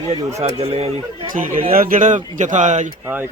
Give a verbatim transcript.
ਇਹ ਹਜ਼ੂਰ ਸਾਹਿਬ ਚੱਲੇ ਆ ਜੀ। ਠੀਕ ਹੈ ਜੀ। ਜਿਹੜਾ ਜਥਾ ਆਇਆ ਜੀ, ਹਾਂ